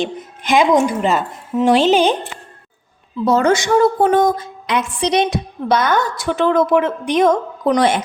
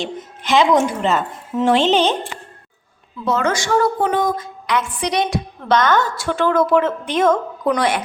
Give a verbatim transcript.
হ্যাঁ বন্ধুরা, নইলে বড়সড় কোনো অ্যাক্সিডেন্ট বা ছোটোর ওপর দিয়েও কোনো